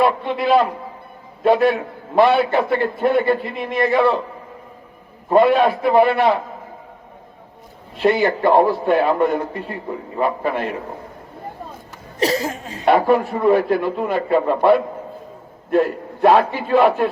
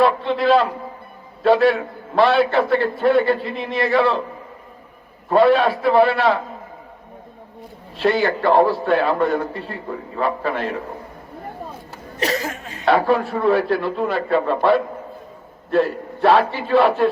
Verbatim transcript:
রক্ত দিলাম, যাদের মায়ের কাছ থেকে ছেলেকে ছিনিয়ে নিয়ে গেল, ঘরে আসতে পারে না, সেই একটা অবস্থায় আমরা যেন কিছুই করিনি, ভাবখানা এরকম। এখন শুরু হয়েছে নতুন একটা ব্যাপার যে যা কিছু আছে